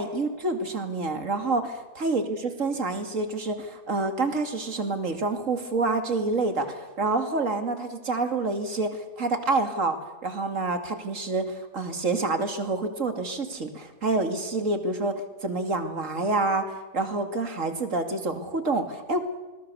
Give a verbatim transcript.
YouTube 上面，然后他也就是分享一些就是呃刚开始是什么美妆护肤啊这一类的，然后后来呢他就加入了一些他的爱好，然后呢他平时呃闲暇的时候会做的事情，还有一系列比如说怎么养娃呀，然后跟孩子的这种互动，哎。